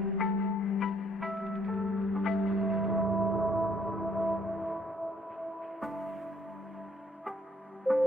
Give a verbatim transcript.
(no speech)